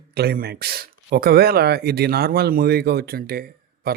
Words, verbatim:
Climax. ఒకవేళ ఇది normal మూవీగా వచ్చుంటే